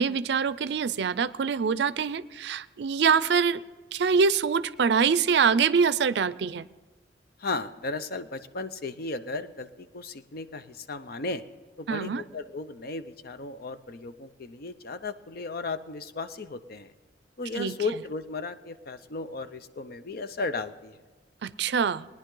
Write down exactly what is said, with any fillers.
ये विचारों के लिए ज़्यादा खुले हो जाते हैं या फिर क्या ये सोच पढ़ाई से आगे भी असर डालती है? हाँ, दरअसल बचपन से ही अगर गलती को सीखने का हिस्सा माने, तो बड़े हाँ, होकर लोग नए विचारों और प्रयोगों के लिए ज़्यादा खुले और आत्मविश्वासी होते हैं। तो यह ठीक है। सोच रोज़मर्रा के फैसलों और रिश्तों में भी असर डालती है। अच्छा।